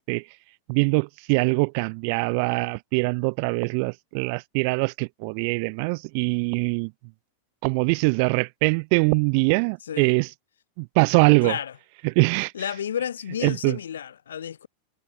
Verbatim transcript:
este, viendo si algo cambiaba, tirando otra vez las, las tiradas que podía y demás. Y como dices, de repente un día Sí, es, pasó algo. claro. La vibra es bien Entonces, similar a Discord.